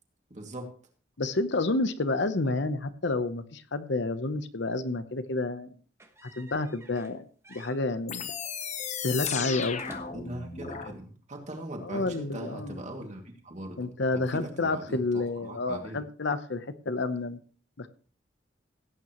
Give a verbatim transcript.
بالظبط. بس انت اظن مش تبقى ازمه يعني، حتى لو مفيش حد يعني اظن مش تبقى ازمه كده كده يعني. هتتباع هتتباع يعني، دي حاجه يعني استهلاك عالي قوي. لا كده كده حتى لو ما اه اتباعتش انت ال- هتبقى اولى بيها برضه، انت دخلت هتفيدك تلعب في بعدين ال... توقعات اه بعدين. دخلت تلعب في الحته الامنه.